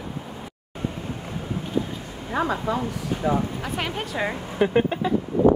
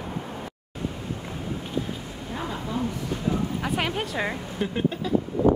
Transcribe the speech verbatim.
Now my phone's stuck. I'll take a picture.